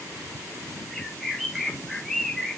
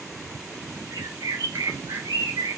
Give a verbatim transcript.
(no speech)